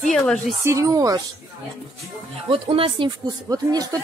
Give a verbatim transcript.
Тело же, Сереж. Вот у нас с ним вкус. Вот мне что-то